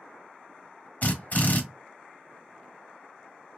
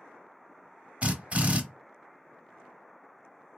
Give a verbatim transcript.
(no speech)